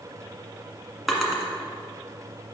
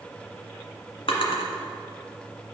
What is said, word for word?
(no speech)